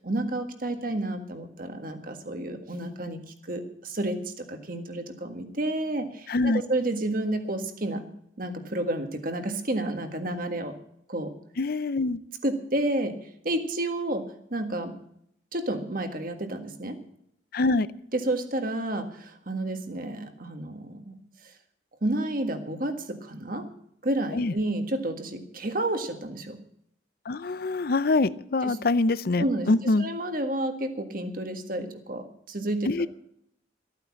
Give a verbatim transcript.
お腹を鍛えたいなって思ったら、なんかそういうお腹に効くストレッチとか筋トレとかを見て、はい。なんかそれで自分でこう好きな、なんかプログラムっていうか、なんか好きななんか流れをこうええ。作って、で、一応なんかちょっと前からやってたんですね。はい。で、そしたら、あのですね、あの、こないだごがつかな？ぐらいええ。にちょっと私怪我をしちゃったんですよ。ああ、はい。わ、です。大変ですね。そうなんです。で、うんうん。それまでは結構筋トレしたりとか続いてたえ。